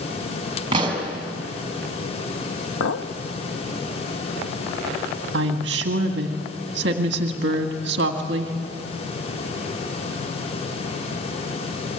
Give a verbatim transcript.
"I am sure of it," said Missus Bird softly.